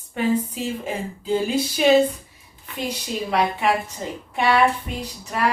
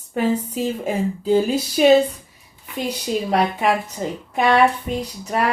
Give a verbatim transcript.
expensive and delicious fish in my country. Catfish, dry